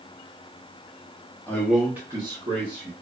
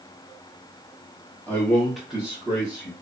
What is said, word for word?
I won't disgrace you.